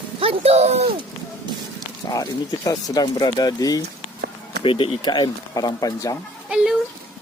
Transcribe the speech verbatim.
Hantu. Saat ini kita sedang berada di P D I K M Padang Panjang. Hello.